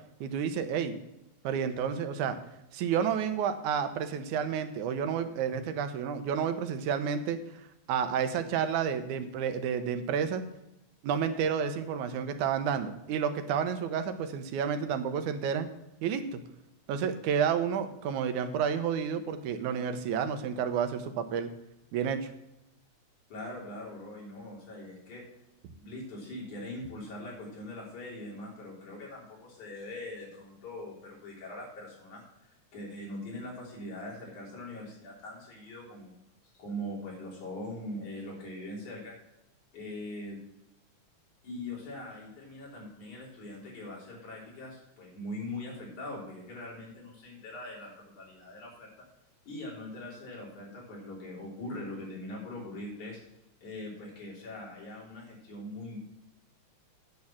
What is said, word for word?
y tú dices, hey, pero y entonces, o sea, si yo no vengo a, a presencialmente, o yo no voy, en este caso, yo no, yo no voy presencialmente a, a esa charla de, de, de, de empresas, no me entero de esa información que estaban dando. Y los que estaban en su casa, pues sencillamente tampoco se enteran y listo. Entonces queda uno, como dirían por ahí, jodido porque la universidad no se encargó de hacer su papel bien hecho. Claro, claro, bro, y no, o sea, y es que, listo, sí, quieren impulsar la cuestión de la feria y demás, pero creo que tampoco se debe de pronto perjudicar a las personas que eh, no tienen la facilidad de acercarse a la universidad tan seguido como, como pues lo son eh, los que viven cerca. Eh, y, o sea, ahí termina también el estudiante que va a hacer prácticas pues muy, muy afectado, porque es que realmente no se entera de la totalidad de la oferta. Y al no enterarse de la oferta, pues lo que ocurre, lo que termina por ocurrir es eh, pues que, o sea, haya una gestión muy